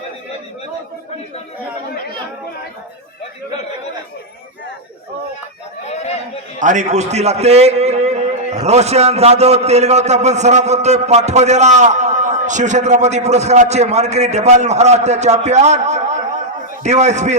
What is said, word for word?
आणि कुस्ती लागते. रोशन जाधव तेलगावचा पण सराव करतोय पाठवलेला शिवछत्रपती पुरस्काराचे मानकरी डबल महाराष्ट्र चॅम्पियन डीवायएसपी